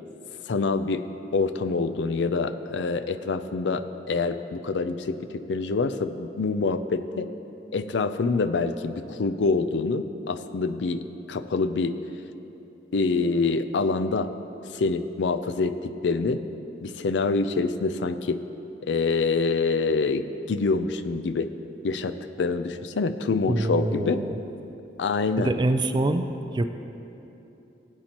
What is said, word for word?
sanal bir ortam olduğunu ya da, eee, etrafında eğer bu kadar yüksek bir teknoloji varsa bu muhabbette etrafının da belki bir kurgu olduğunu, aslında bir kapalı bir, eee, alanda seni muhafaza ettiklerini, bir senaryo içerisinde sanki, eee, gidiyormuşsun gibi yaşattıklarını düşünsene. Truman Show gibi. Oo. Bir de Aynen. en son yap